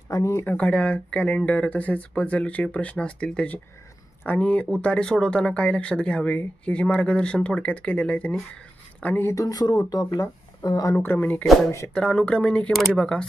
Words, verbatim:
आणि घड्याळ, कॅलेंडर तसेच पझलचे प्रश्न असतील त्याचे, आणि उतारे सोडवताना काय लक्षात घ्यावे हे जे मार्गदर्शन थोडक्यात केलेलं आहे त्यांनी. आणि इथून सुरू होतो आपला अनुक्रमणिकेचा विषय. तर अनुक्रमणिकेमध्ये बघा